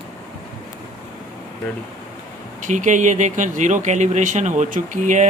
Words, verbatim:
Ready. ठीक है, ये देखें ज़ीरो कैलिब्रेशन हो चुकी है।